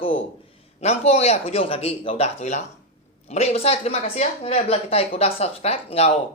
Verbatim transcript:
Ko. Nampong ya kujung kaki kau dah tu lah. Mari besar terima kasih ya. Ngai belah kita kau dah subscribe ngau